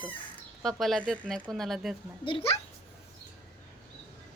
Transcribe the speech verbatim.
पप्पाला देत नाही, कुणाला देत नाही. दुर्गा